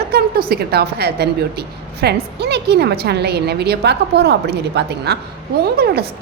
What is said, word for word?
Welcome to secret of health and beauty. Friends, இன்றைக்கி நம்ம சேனலில் என்ன வீடியோ பார்க்க போகிறோம் அப்படின்னு சொல்லி பார்த்தீங்கன்னா, உங்களோட